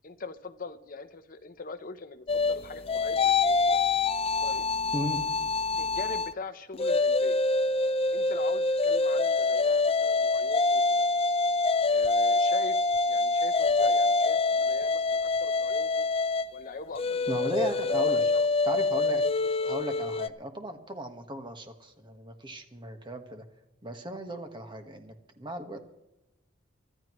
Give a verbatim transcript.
انت بتفضل يعني انت بتفضل... انت دلوقتي قلت انك بتفضل حاجه اسمها هايبرد. الجانب بتاع الشغل من البيت انت لو عاوز تتكلم عنه مزاياه مثلا وعيوبه وكده، آه شايف يعني شايفه ازاي؟ يعني شايف مزاياه مثلا اكتر من عيوبه ولا عيوبه اكتر من ما هو ده مزاياه؟ هقول لك، تعرف هقول لك هقول لك على حاجه. اه طبعا طبعا معتمد على الشخص، يعني ما فيش كلام في ده. بس انا عايز اقول لك على حاجه، انك مع الوقت